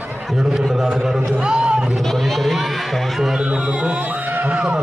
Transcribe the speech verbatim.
ಹೇಳುತ್ತಿಲ್ಲ ರಾಜಗಾರರು ಮುಗಿದು ಕೊನೆ ಕರೆ ತಾವು